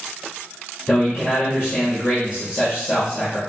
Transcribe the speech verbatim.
Though you cannot understand the greatness of such self-sacrifice,